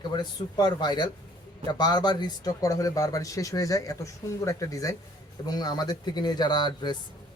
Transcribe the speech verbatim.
একেবারে super viral, এটা বারবার রিস্টক করা হলে বারবার শেষ হয়ে যায়, এত সুন্দর একটা ডিজাইন। এবং আমাদের থেকে নিয়ে যারা ড্রেস